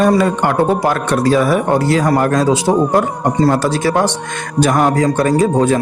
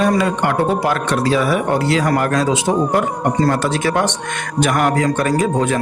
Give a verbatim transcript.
हमने ऑटो को पार्क कर दिया है और ये हम आ गए हैं दोस्तों ऊपर अपनी माता जी के पास, जहां अभी हम करेंगे भोजन।